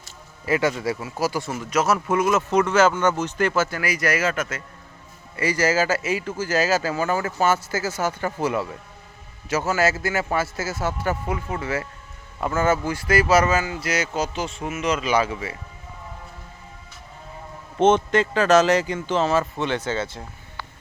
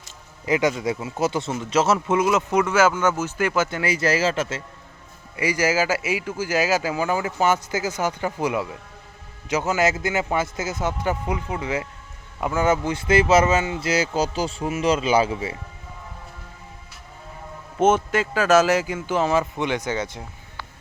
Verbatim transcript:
এটাতে দেখুন কত সুন্দর, যখন ফুলগুলো ফুটবে আপনারা বুঝতেই পাচ্ছেন এই জায়গাটাতে, এই জায়গাটা এইটুকু জায়গাতে মোটামুটি পাঁচ থেকে সাতটা ফুল হবে। যখন একদিনে পাঁচ থেকে সাতটা ফুল ফুটবে আপনারা বুঝতেই পারবেন যে কত সুন্দর লাগবে। প্রত্যেকটা ডালে কিন্তু আমার ফুল এসে গেছে।